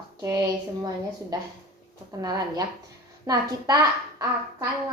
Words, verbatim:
Oke, semuanya sudah perkenalan ya. Nah, kita akan